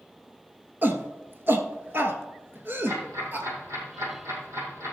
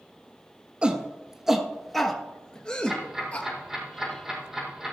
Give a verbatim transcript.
(no speech)